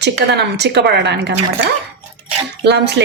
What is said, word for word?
చిక్కదనం చిక్కబడడానికి అనమాట. లంప్స్